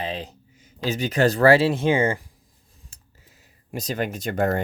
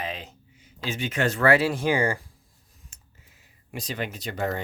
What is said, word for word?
is because right in here, let me see if I can get you a better